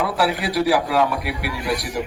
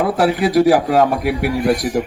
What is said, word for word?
বারো তারিখে যদি আপনারা আমাকে এমপি নির্বাচিত